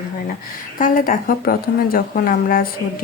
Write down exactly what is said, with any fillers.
হয় না। তাহলে দেখো প্রথমে যখন আমরা